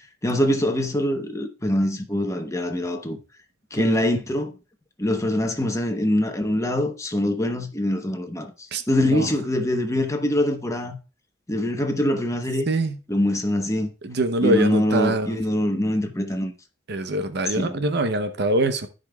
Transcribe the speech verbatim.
Digamos, ¿has visto, has visto, el- pues no sé si supongo la- ya la has mirado tú, que en la intro los personajes que muestran en, en una- en un lado son los buenos y en el otro son los malos. Desde el inicio, No, desde, desde el primer capítulo de la temporada, desde el primer capítulo de la primera serie, sí, lo muestran así yo no lo y uno había no lo, y notado. uno no lo interpreta nunca. Es verdad, yo no, Sí, yo no había notado eso.